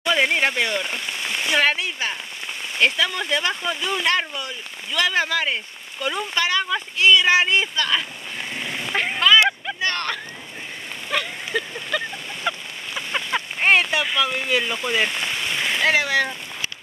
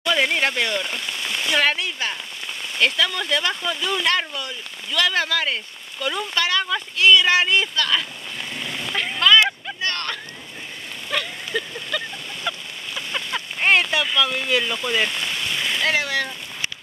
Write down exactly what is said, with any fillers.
Puede ir a peor. Graniza. Estamos debajo de un árbol. Llueve a mares. Con un paraguas y graniza. ¡Más no! Esto es para vivirlo, joder.